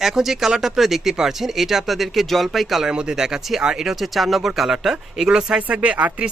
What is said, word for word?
এখন যে কালারটা আপনারা দেখতে পাচ্ছেন এটা আপনাদেরকে জলপাই কালারের মধ্যে দেখাচ্ছি, আর এটা হচ্ছে চার নম্বর কালারটা। এগুলো সাইজ থাকবে আটত্রিশ